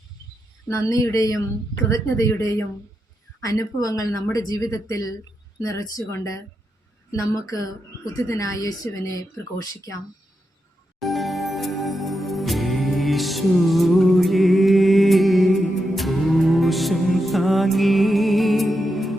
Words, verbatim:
നന്ദിയുടെയും കൃതജ്ഞതയുടെയും അനുഭവങ്ങൾ നമ്മുടെ ജീവിതത്തിൽ നിറച്ചുകൊണ്ട് നമുക്ക് ഉദ്ധിതനായ യേശുവിനെ പ്രഘോഷിക്കാം. യേശുവേ, ക്രൂശും താങ്ങി